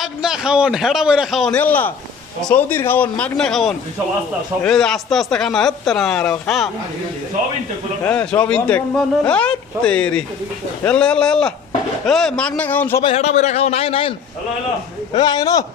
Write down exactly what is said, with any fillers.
মাগনা খাওন হেডা বইরা খাওন এল্লা সৌদির খাওন মাগনা খাওন এই আস্তে আস্তে খানা হেত্তারা খা সব ইনটেক হ্যাঁ সব ইনটেক তেরি এল্লা এল্লা এল্লা এই মাগনা খাওন সবাই হেডা বইরা খাওন আইন আইন এই আইনো